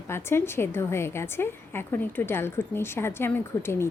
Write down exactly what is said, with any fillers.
পাচ্ছেন সেদ্ধ হয়ে গেছে। এখন একটু ডাল ঘুটনির সাহায্যে আমি ঘুটে নিচ্ছি।